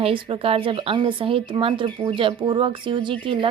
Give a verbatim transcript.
इस प्रकार जब अंग सहित मंत्र पूजा पूर्वक शिव जी की